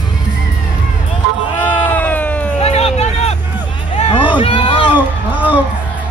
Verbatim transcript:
Oh, oh, oh.